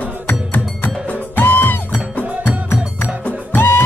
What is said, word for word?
(no speech)